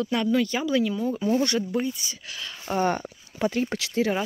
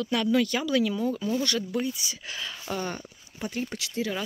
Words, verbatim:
Тут на одной яблоне может быть по три-четыре раза